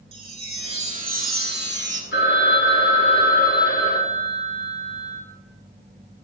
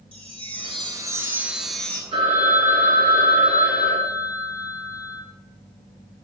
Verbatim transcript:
(no speech)